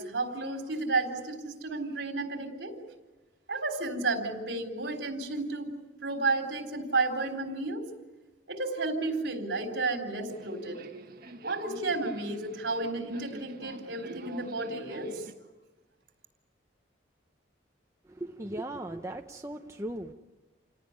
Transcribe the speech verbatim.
how closely the digestive system and brain are connected. Ever since I've been paying more attention to probiotics and fiber in my meals, it has helped me feel lighter and less bloated. Honestly, I'm amazed at how in- interconnected everything in the body is. Yeah, that's so true.